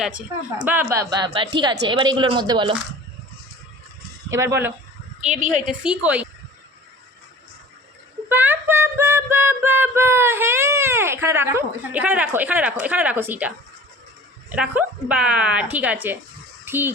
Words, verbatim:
আছে বা বা বা বা ঠিক আছে। এবার এগুলোর মধ্যে বলো, এবার বলো এ বি হয়েছে, সি কই? বাবা বাবা বাবা, হ্যাঁ এখানে রাখো, এখানে রাখো, এখানে রাখো, এখানে রাখো, সিটা রাখো, বা ঠিক আছে।